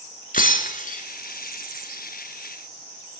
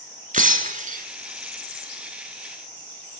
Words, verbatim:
(no speech)